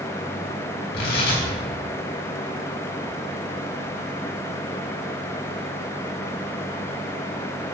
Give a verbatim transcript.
(no speech)